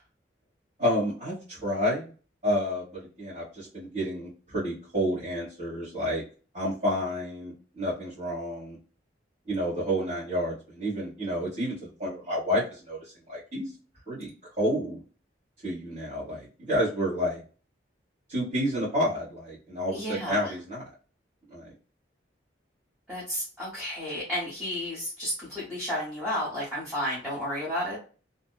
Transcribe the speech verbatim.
Um, I've tried, uh, but again, I've just been getting pretty cold answers like, "I'm fine, nothing's wrong," you know, the whole nine yards. And even, you know, it's even to the point where my wife is noticing, like, he's pretty cold to you now. Like, you guys were like two peas in a pod, like, and all of a sudden now Yeah, he's not. Like, that's okay. And he's just completely shutting you out, like, "I'm fine, don't worry about it."